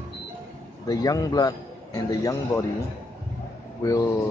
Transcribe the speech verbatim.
the young blood and the young body will